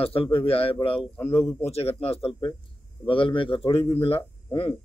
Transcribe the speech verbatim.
स्थल पे भी आए, बड़ा हम लोग भी पहुंचे घटना स्थल पे, बगल में एक हथौड़ी भी मिला। हूँ